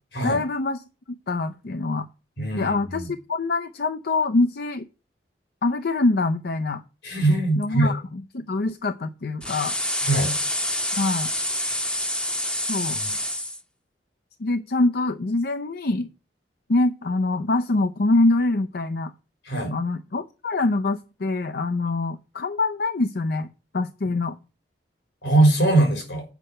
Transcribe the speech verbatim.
はい。だいぶマシだったなっていうのは。うで、あ、ん。私こんなにちゃんと道歩けるんだみたいなのが、はい。ちょっと嬉しかったっていうか、はい。はい、そう。で、ちゃんと事前に、ね、あの、バスもこの辺で降りるみたいな、はい。あの、オーストラリアのバスって、あの、看板ないんですよね、バス停の。ああ、そうなんですか。